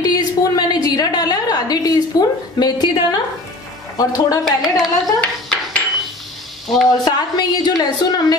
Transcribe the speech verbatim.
Teaspoon मैंने जीरा डाला है और आधी टीस्पून मेथी दाना, और थोड़ा पहले डाला था। और साथ में ये जो लहसुन हमने